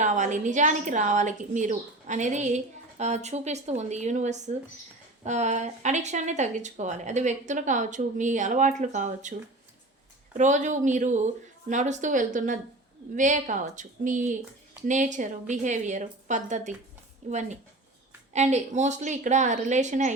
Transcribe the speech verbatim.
రావాలి, నిజానికి రావాలి మీరు అనేది చూపిస్తూ ఉంది యూనివర్స్. అడిక్షన్ని తగ్గించుకోవాలి. అది వ్యక్తులు కావచ్చు, మీ అలవాట్లు కావచ్చు, రోజు మీరు నడుస్తూ వెళ్తున్న వే కావచ్చు, మీ నేచరు, బిహేవియరు, పద్ధతి, ఇవన్నీ. అండ్ మోస్ట్లీ ఇక్కడ రిలేషన్